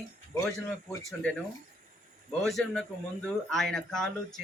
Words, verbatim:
భోజనం కూర్చుండెను. భోజనమునకు ముందు ఆయన కాళ్ళు